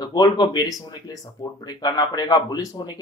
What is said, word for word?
तो गोल्ड को बेरिश होने के लिए सपोर्ट ब्रेक करना पड़ेगा, बुलिश होने के